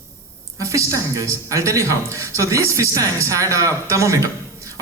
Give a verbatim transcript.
A fish tank, guys. I'll tell you how. So these fish tanks had a thermometer.